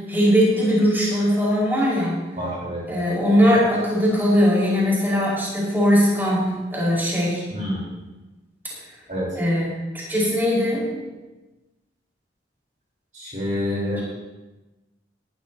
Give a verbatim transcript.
heybetli bir duruşları falan var ya, eee, onlar akılda kalıyor. Yine mesela işte Forrest Gump, eee, şey, eee, Türkçesi neydi? Şey